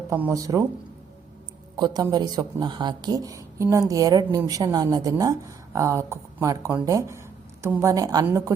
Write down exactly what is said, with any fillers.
ಸ್ವಲ್ಪ ಮೊಸರು, ಕೊತ್ತಂಬರಿ ಸೊಪ್ಪನ್ನ ಹಾಕಿ ಇನ್ನೊಂದು ಎರಡು ನಿಮಿಷ ನಾನು ಅದನ್ನು ಕುಕ್ ಮಾಡಿಕೊಂಡೆ. ತುಂಬಾ ಅನ್ನಕ್ಕೂ